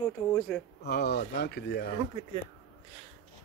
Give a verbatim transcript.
Tote Hose. Ah, danke dir. Bitte.